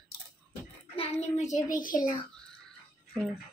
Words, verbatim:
नानी मुझे भी खिलाओ।